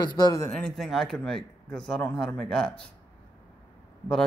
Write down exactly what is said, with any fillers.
It's better than anything I could make because I don't know how to make apps. But I